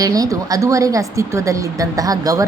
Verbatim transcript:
ಏಳನೇದು, ಅದುವರೆಗೆ ಅಸ್ತಿತ್ವದಲ್ಲಿದ್ದಂತಹ governor